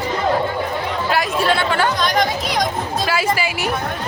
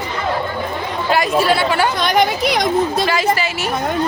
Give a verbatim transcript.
Prize দিল না কোনো? প্রাইজ দেয়নি।